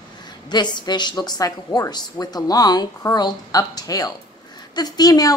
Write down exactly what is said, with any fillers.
This fish looks like a horse with a long curled up tail. The female